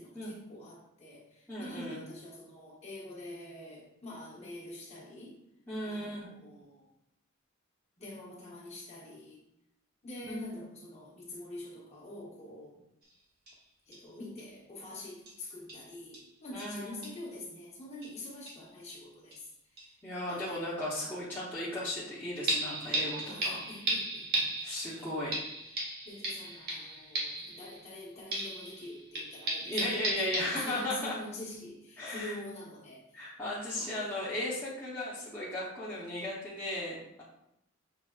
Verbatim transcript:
結構あって、うんうん、私はその英語で、まあ、メールしたり、うん、あの電話もたまにしたり、で、なんだろう、その見積書とかをこう、えっと、見て、オファーシート作ったり、まあ、事務作業ですね。そんなに忙しくはない仕事です。いやー、でもなんかすごいちゃんと活かしてていいです。なんか英語とか。すごい。全然そんな、あの、誰、誰、誰にでもできるって言ったらあれでいやいやいすけど、やいや。全然専門知識不要なので、私、あの、あの、英作がすごい学校でも苦手で、